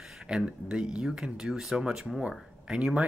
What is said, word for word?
and that you can do so much more. And you might